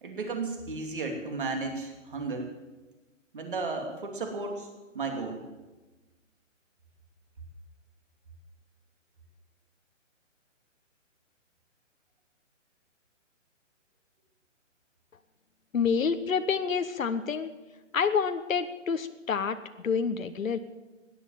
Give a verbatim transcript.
It becomes easier to manage hunger when the food supports my goal. Meal prepping is something I wanted to start doing regularly.